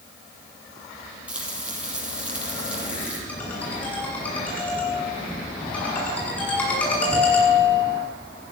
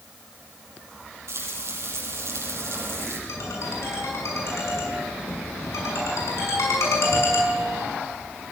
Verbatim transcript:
(no speech)